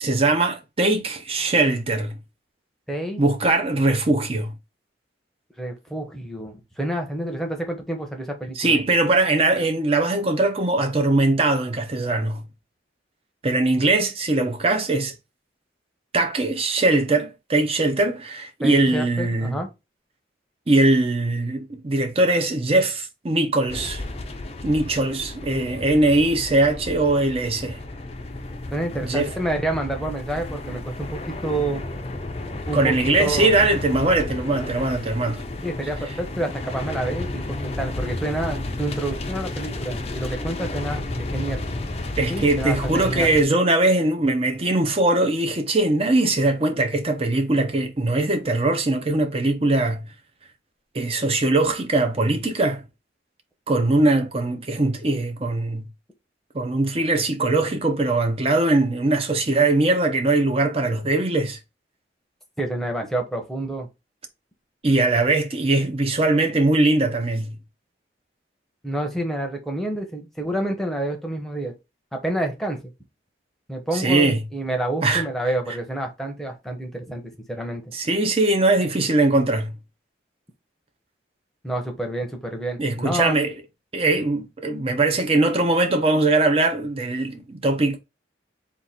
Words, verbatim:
Se llama Take Shelter, Take buscar refugio. Refugio. Suena bastante interesante. ¿Hace cuánto tiempo salió esa Sí, película? pero para, en, en- la vas a encontrar como atormentado en castellano. Pero en inglés, si la buscas, es Take Shelter, Take Shelter, y Take Shelter. el, Ajá. y el director es Jeff Nichols, Nichols, eh, N I C H O L S. Suena interesante. Se Jeff, me debería mandar por mensaje porque me cuesta un poquito, un con el inglés, sí, poquito. dale, te, más vale, te lo mando, te lo mando, te lo mando. Sí, sería perfecto y hasta capaz me la ve y pues qué tal, porque suena su introducción a la película y lo que cuenta suena de genial. Es Sí, que suena te bastante juro genial. que yo una vez en- me metí en un foro y dije, che, nadie se da cuenta que esta película que no es de terror, sino que es una película eh, sociológica, política, con una, con, que es un, eh, con, con un thriller psicológico, pero anclado en, en una sociedad de mierda que no hay lugar para los débiles. Sí, suena demasiado profundo. Y a la vez, y es visualmente muy linda también. No sé si me la recomiendo, se- seguramente me la veo estos mismos días. Apenas descanse, me pongo Sí, y me la busco y me la veo porque suena bastante, bastante interesante, sinceramente. sí, sí, no es difícil de encontrar. No, súper bien, súper bien. No, Escúchame, eh, me parece que en otro momento podemos llegar a hablar del topic